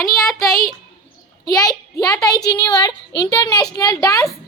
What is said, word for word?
आणि याताई या या ताईची निवड इंटरनॅशनल डान्स